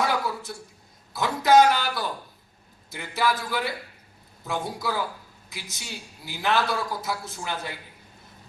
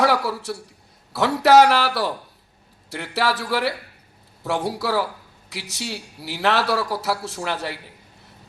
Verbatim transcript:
କରୁଛନ୍ତି। ଘଣ୍ଟାନାଦ ତ୍ରେତା ଯୁଗରେ ପ୍ରଭୁଙ୍କର କିଛି ନିନାଦର କଥାକୁ ଶୁଣା ଯାଇନି।